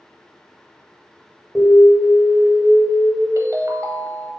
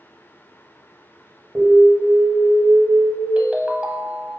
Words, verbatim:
(no speech)